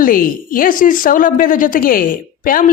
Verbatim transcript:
ಅಲ್ಲಿ ಎಸಿ ಸೌಲಭ್ಯದ ಜೊತೆಗೆ ಫ್ಯಾಮಿಲಿ